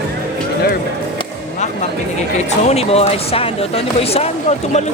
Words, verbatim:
Si Nerve. Makmak binigay kay Tony Boy Sando. Tony Boy Sando tumalon